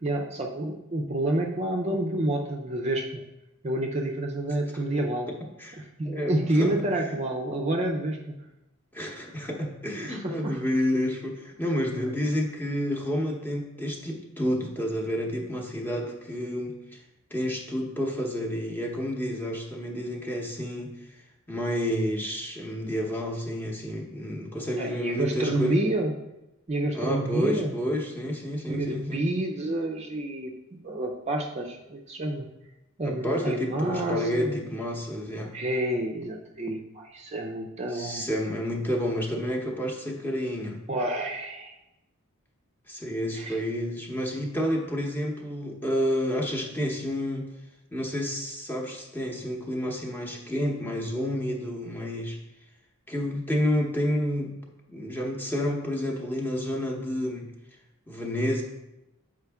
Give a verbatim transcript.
Yeah, só que o, o problema é que lá andam de moto, de Vespa. É a única diferença da época medieval. É, Antigamente era a cavalo, agora é de Vespa. Ah, de Vespa. Não, mas di- dizem que Roma tem, tens tipo tudo, estás a ver? É tipo uma cidade que tens tudo para fazer. E é como diz, acho que também dizem que é assim, mais medieval, sim, assim, hum, consegues É, ver e a muitas coisas. gastronomia, e a Ah, pois, gastronomia, pois, sim, sim, sim, e sim, sim. pizzas e ah, pastas, como é que se chama? A Ah, pasta, e tipo massa. esparguete, tipo massas, yeah. É, exato. E, pá, isso é muito bom. Isso é, é muito bom, mas também é capaz de ser carinho. Uai. Sei esses países. Mas Itália, por exemplo, ah, achas que tem assim um. Não sei se sabes se tem assim um clima assim mais quente, mais úmido, mais. Que eu tenho, tenho. Já me disseram, por exemplo, ali na zona de Veneza.